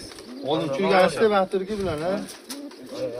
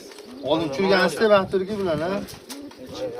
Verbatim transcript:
Oğlum şu yaşta vaqtirki bilan ha.